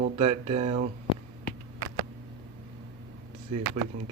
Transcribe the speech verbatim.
Hold that down. See if we can